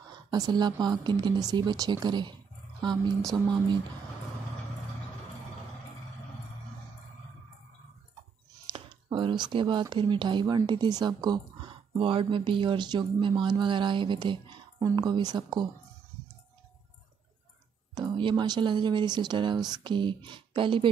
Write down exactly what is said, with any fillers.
बस अल्लाह पाक इनके नसीब अच्छे करे, आमीन सुम आमीन। और उसके बाद फिर मिठाई बांटी थी सबको, वार्ड में भी, और जो मेहमान वगैरह आए हुए थे उनको भी सबको। तो ये माशाल्लाह से जो मेरी सिस्टर है उसकी पहली